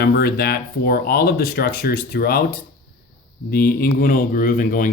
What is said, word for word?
Remember that for all of the structures throughout the inguinal groove and going